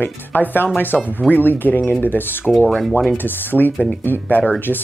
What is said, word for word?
I found myself really getting into this score and wanting to sleep and eat better just